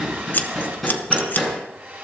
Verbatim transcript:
(no speech)